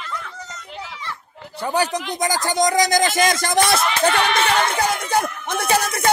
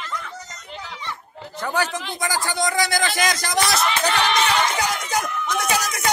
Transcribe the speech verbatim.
शाबाश पंकु, बड़ा अच्छा दौड़ रहा है मेरा शेर, शाबाश।